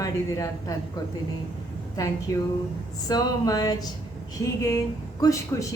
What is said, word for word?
ಮಾಡಿದ್ದೀರಾ ಅಂತ ಅಂದ್ಕೋತೀನಿ. Thank you so much. ಹೀಗೆ ಖುಷಿ ಖುಷಿ